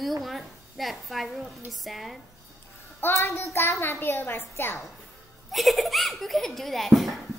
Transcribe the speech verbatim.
Do you want that five-year-old to be sad? Or I just got my beer myself. You can't do that.